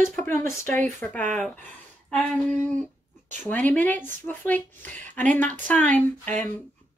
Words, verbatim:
was probably on the stove for about um, twenty minutes roughly, and in that time um,